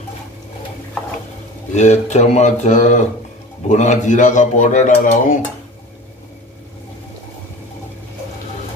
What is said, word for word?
एक चम्मच भुना जीरा का पाउडर डाला हूँ।